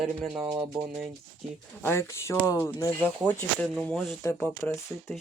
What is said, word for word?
термінал абонентський. А якщо не захочете, ну можете попросити